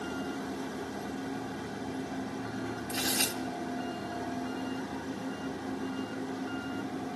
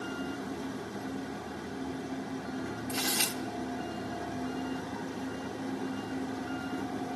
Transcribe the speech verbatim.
(no speech)